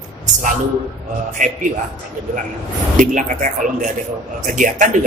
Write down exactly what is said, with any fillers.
selalu uh, happy lah. Dibilang dibilang katanya kalau nggak ada kegiatan juga